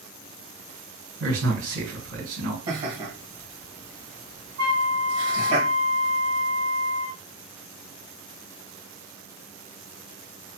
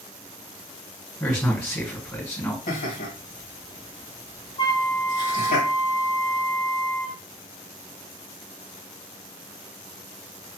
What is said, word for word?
There's not a safer place, you know.